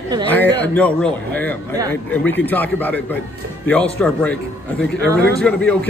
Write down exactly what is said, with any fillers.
I, no, really, I am. Yeah. I, I, and we can talk about it, but the All-Star break, I think everything's going to be okay.